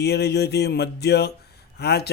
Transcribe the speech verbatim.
એ જોઈતી મધ્ય આ